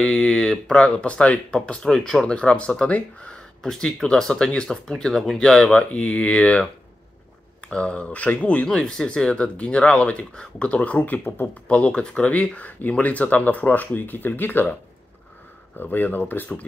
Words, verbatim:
и поставить, построить черный храм сатаны, пустить туда сатанистов Путина, Гундяева и э, Шойгу, и, ну и все, все этот, генералов этих, у которых руки по, по, по локоть в крови, и молиться там на фуражку и китель Гитлера, военного преступника.